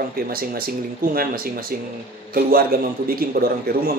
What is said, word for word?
orang pe masing-masing lingkungan, masing-masing keluarga mampu bikin pada orang pe rumah